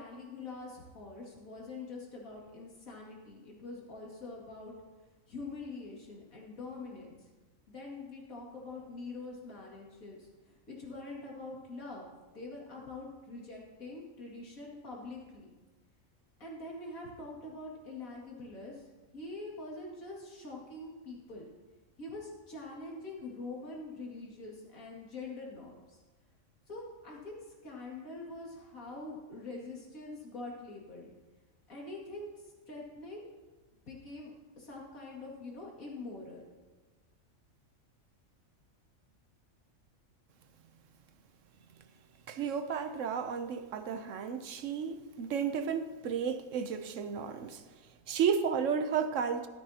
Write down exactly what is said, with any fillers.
Caligula's horse wasn't just about insanity, it was also about humiliation and dominance. Then we talk about Nero's marriages, which weren't about love, they were about rejecting tradition publicly. And then we have talked about Elagabalus. He wasn't just shocking people, he was challenging Roman religious and gender norms. So I think scandal was how resistance got labeled. Anything threatening became some kind of, you know, immoral. Cleopatra, on the other hand, she didn't even break Egyptian norms. She followed her culture